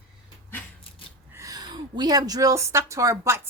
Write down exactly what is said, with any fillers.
We have drills stuck to our butts.